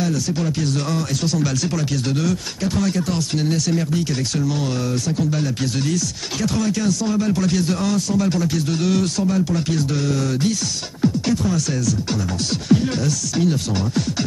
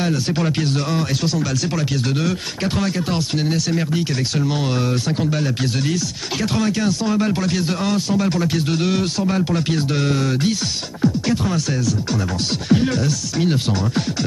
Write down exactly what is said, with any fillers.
c'est pour la pièce de un et soixante balles, c'est pour la pièce de deux. quatre-vingt-quatorze, c'est une N S M merdique avec seulement euh, cinquante balles la pièce de dix. quatre-vingt-quinze, cent vingt balles pour la pièce de un, cent balles pour la pièce de deux, cent balles pour la pièce de dix. quatre-vingt-seize, on avance. Euh, mille neuf cents, hein.